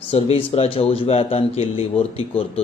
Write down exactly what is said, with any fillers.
सर्वे इस्प्राच्या उजव्या हातान केल्ली वर्ती करतो